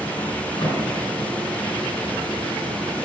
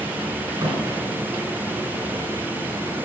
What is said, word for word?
(no speech)